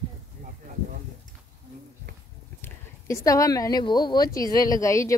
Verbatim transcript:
इस दफ़ा मैंने वो वो चीज़ें लगाई जो